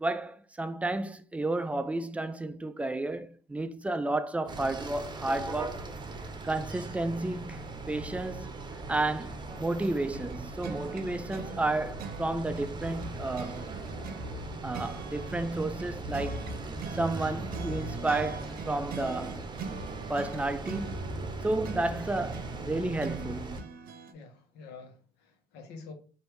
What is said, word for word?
But sometimes your hobbies turns into career, needs a lots of hard work, hard work, consistency, patience, and motivations. So motivations are from the different uh, uh, different sources, like someone you inspired from the personality. So that's uh, really helpful. Yeah, yeah, I see. So